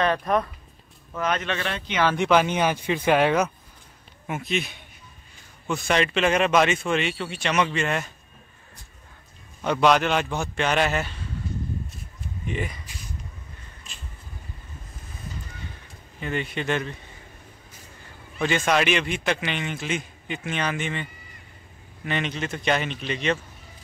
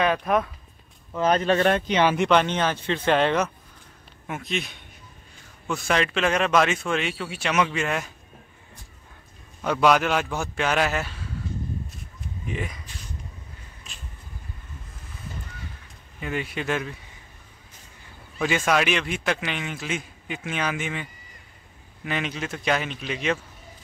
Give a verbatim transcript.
आया था और आज लग रहा है कि आंधी पानी आज फिर से आएगा, क्योंकि उस साइड पे लग रहा है बारिश हो रही है, क्योंकि चमक भी रहा है और बादल आज बहुत प्यारा है। ये ये देखिए इधर भी, और ये साड़ी अभी तक नहीं निकली, इतनी आंधी में नहीं निकली तो क्या ही निकलेगी अब।